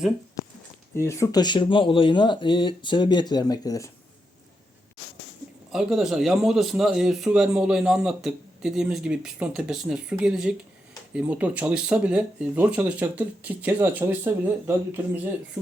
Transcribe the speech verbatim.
e, su taşırma olayına e, sebebiyet vermektedir. Arkadaşlar yanma odasında e, su verme olayını anlattık. Dediğimiz gibi piston tepesine su gelecek. E, motor çalışsa bile e, zor çalışacaktır ki keza çalışsa bile radyatörümüze su